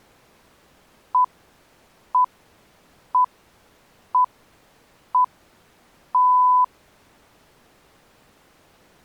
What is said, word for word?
(no speech)